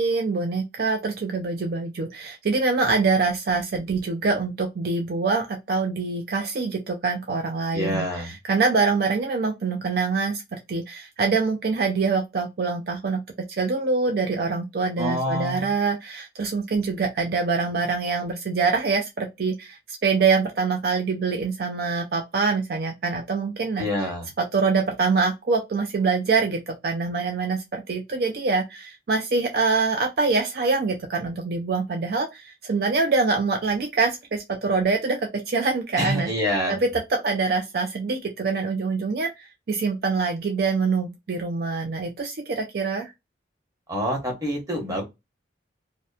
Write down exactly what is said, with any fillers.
boneka, terus juga baju-baju. Jadi memang ada rasa sedih juga untuk dibuang atau dikasih gitu kan ke orang lain. Iya, Karena barang-barangnya memang penuh kenangan seperti ada mungkin hadiah waktu aku ulang tahun waktu kecil dulu dari orang tua dan oh, saudara, terus mungkin juga ada barang-barang yang bersejarah ya seperti sepeda yang pertama kali dibeliin sama papa misalnya kan, atau mungkin nah, iya, sepatu roda pertama aku waktu masih belajar gitu kan. Nah mainan-mainan seperti itu jadi ya masih, eee, apa ya, sayang gitu kan untuk dibuang, padahal sebenarnya udah nggak muat lagi kan, seperti sepatu roda itu udah kekecilan kan. Nah, iya. tapi tetap ada rasa sedih gitu kan dan ujung-ujungnya disimpan lagi dan menumpuk di rumah. Nah, itu sih kira-kira. Oh, tapi itu bag